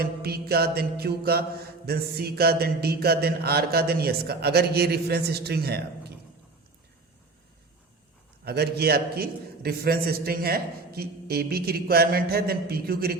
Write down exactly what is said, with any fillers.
Then P का, then Q का, then सी का, देन डी का, देन आर का, देन एस का। अगर ये रेफरेंस स्ट्रिंग है आपकी, अगर ये आपकी रेफरेंस स्ट्रिंग है कि ए बी की रिक्वायरमेंट है, देन पी क्यू की